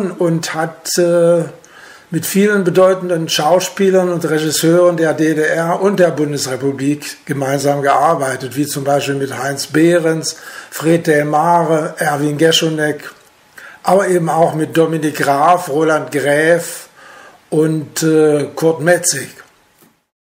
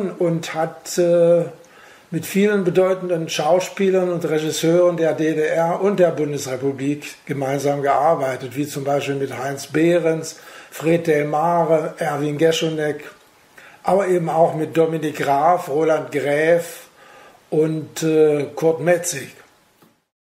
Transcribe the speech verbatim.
und hat äh, mit vielen bedeutenden Schauspielern und Regisseuren der D D R und der Bundesrepublik gemeinsam gearbeitet, wie zum Beispiel mit Heinz Behrens, Fred Delmare, Erwin Geschonek, aber eben auch mit Dominik Graf, Roland Gräf und äh, Kurt Metzig.